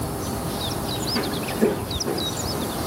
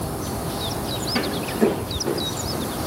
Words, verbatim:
(no speech)